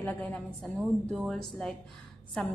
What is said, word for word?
ilagay namin sa noodles, like some